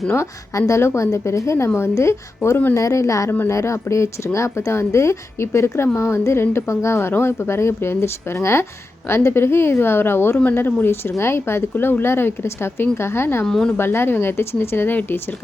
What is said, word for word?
அந்தளவுக்கு வந்த பிறகு நம்ம வந்து ஒரு மணி நேரம் இல்லை அரை மணி நேரம் அப்படியே வச்சுருங்க. அப்போ தான் வந்து இப்போ இருக்கிற மாவு வந்து ரெண்டு பங்காக வரும். இப்போ பாருங்கள் இப்படி வந்துருச்சு பாருங்கள். வந்த பிறகு இது ஒரு ஒரு மணி நேரம் மூடி வச்சுருங்க. இப்போ அதுக்குள்ளே உள்ளார வைக்கிற ஸ்டஃபிங்காக நான் மூணு பல்லாரி வெங்காயத்தை சின்ன சின்னதாக வெட்டி வச்சுருக்கேன்.